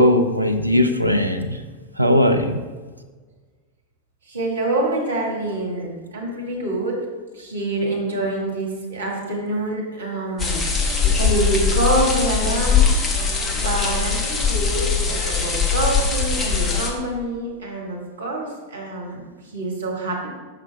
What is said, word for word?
Oh, my dear friend, how are you? Hello, my darling. I'm pretty good here, enjoying this afternoon. Um, it's a little bit cold where I am, but this is good because I got coffee and your company, and of course, um, he is so happy.